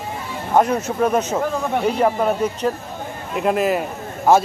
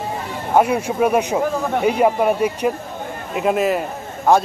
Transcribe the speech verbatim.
আসুন সুপ্রিয় দর্শক, এই যে আপনারা দেখছেন এখানে